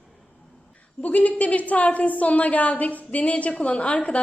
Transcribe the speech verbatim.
Bugünlük de bir tarifin sonuna geldik. Deneyecek olan arkadaşlar